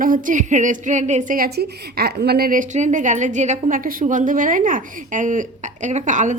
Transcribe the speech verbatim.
হচ্ছে রেস্টুরেন্টে এসে গেছি, মানে রেস্টুরেন্টে গেলে যেরকম একটা সুগন্ধ বেরোয় না, একটা আলাদা